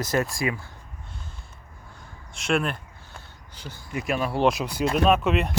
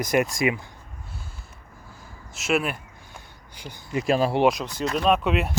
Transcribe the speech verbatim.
п'ятдесят сім. Шини, як я наголошував, всі одинакові.